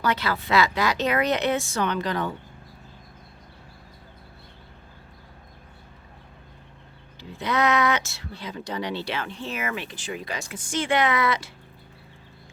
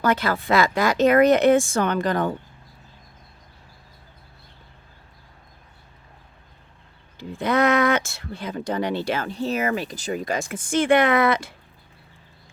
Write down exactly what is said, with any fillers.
like how fat that area is, so I'm going to do that. We haven't done any down here, making sure you guys can see that.